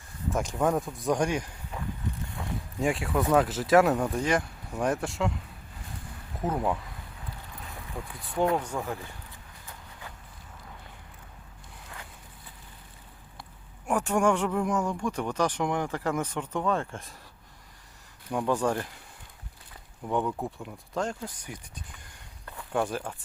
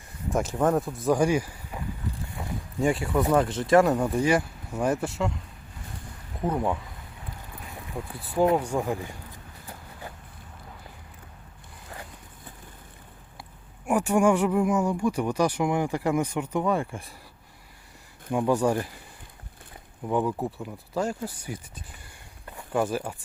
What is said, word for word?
Так, і в мене тут взагалі ніяких ознак життя не надає, знаєте що? Хурма. От від слова взагалі. От вона вже би мала бути, бо та, що в мене така не сортова якась на базарі у баби куплена, то та якось світить. Показує, а